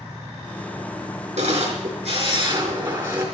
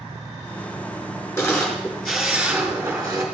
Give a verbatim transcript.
(no speech)